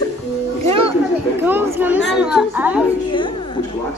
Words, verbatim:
Girl, girls,